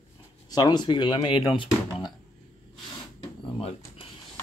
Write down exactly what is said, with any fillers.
Surround speaker எல்லாமே eight rounds போட்டிருப்பாங்க. அது மாதிரி